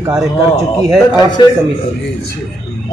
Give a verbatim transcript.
कार्य कर चुकी है आपकी समिति।